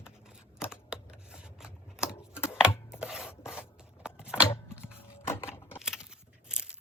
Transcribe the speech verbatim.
(no speech)